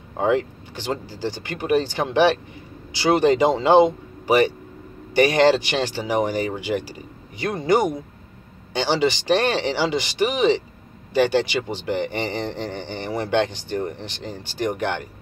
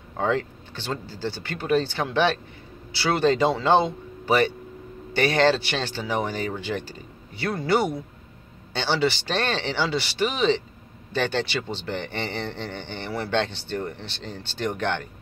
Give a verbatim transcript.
All right, because when the, the people that he's coming back, true, they don't know, but they had a chance to know and they rejected it. You knew and understand and understood that that chip was bad, and and, and, and went back and still and, and still got it.